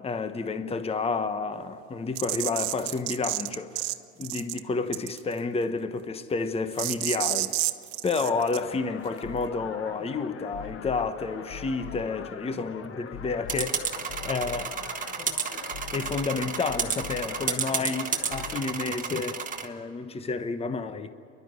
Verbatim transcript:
eh, diventa già, non dico arrivare a farsi un bilancio di, di quello che si spende, delle proprie spese familiari, però alla fine in qualche modo aiuta, entrate, uscite, cioè io sono dell'idea che eh, è fondamentale sapere come mai a fine mese eh, non ci si arriva mai.